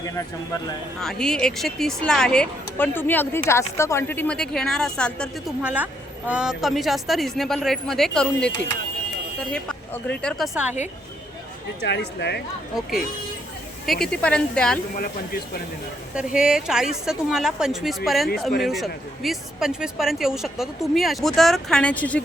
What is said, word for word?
हां ही एकशे तीसला आहे, पण तुम्ही अगदी जास्त क्वांटिटीमध्ये घेणार असाल तर ते तुम्हाला कमी जास्त रिजनेबल रेटमध्ये करून देतील. तर हे ग्रेटर कसं आहे? हे चाळीसला आहे. ओके, हे कितीपर्यंत द्याल? तुम्हाला पंचवीसपर्यंत देणार. तर हे चाळीसचं तुम्हाला पंचवीसपर्यंत मिळू शकतं, वीस पंचवीसपर्यंत येऊ शकतं. तर तुम्ही अगोदर खाण्याची जी